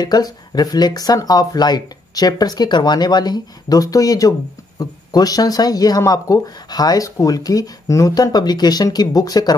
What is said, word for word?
Reflection of light chapters के करवाने वाले हैं। दोस्तों ये जो क्वेश्चंस हैं ये हम आपको हाई स्कूल की नूतन पब्लिकेशन की बुक से